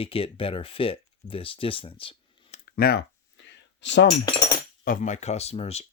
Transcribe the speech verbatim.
make it better fit this distance. Now, some of my customers